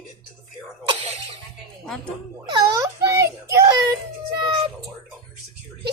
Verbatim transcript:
To the paranormal. Oh my god!